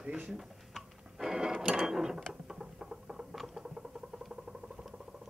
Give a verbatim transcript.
Patient.